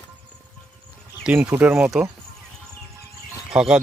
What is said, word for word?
তিন ফুটের মতো ফাঁকা